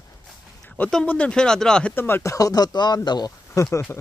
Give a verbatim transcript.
어떤 분들은 표현하더라. 했던 말 또 하고 또 한다고.